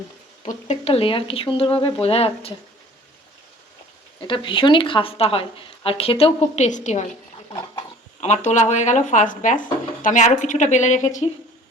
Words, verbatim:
প্রত্যেকটা লেয়ার কি সুন্দরভাবে বোঝা যাচ্ছে। এটা ভীষণই খাস্তা হয় আর খেতেও খুব টেস্টি হয়। আমার তোলা হয়ে গেল ফার্স্ট ব্যাচ। তো আমি আরও কিছুটা বেলে রেখেছি,